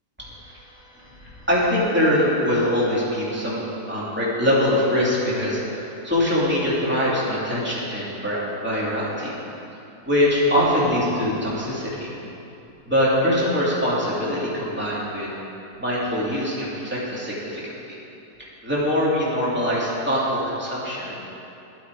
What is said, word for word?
I think there will always be some um, re- level of risk because social media thrives on attention and vir- virality, which often leads to toxicity. But personal responsibility combined with mindful use can protect us significantly. The more we normalize thoughtful consumption,